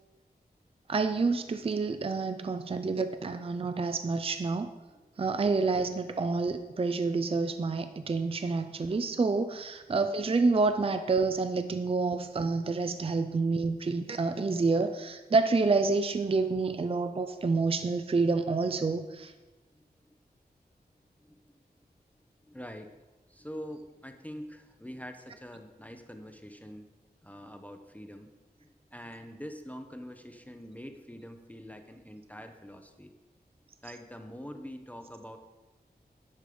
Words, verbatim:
I used to feel uh, it constantly, but uh, not as much now. Uh, I realize not all pressure deserves my attention actually. So, uh, filtering what matters and letting go of uh, the rest helped me breathe uh, easier. That realization gave me a lot of emotional freedom also. Right. So I think we had such a nice conversation uh, about freedom. And this long conversation made freedom feel like an entire philosophy. Like the more we talk about